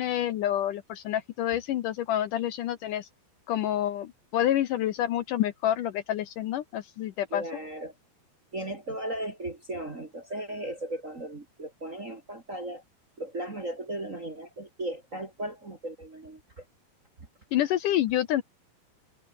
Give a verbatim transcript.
lo- los personajes y todo eso, entonces cuando estás leyendo tenés como, podés visualizar mucho mejor lo que estás leyendo, no sé si te pasa. Claro, tiene toda la descripción, entonces es eso que cuando lo ponen en pantalla, lo plasma, ya tú te lo imaginaste y es tal cual como te lo imaginaste. Y no sé si yo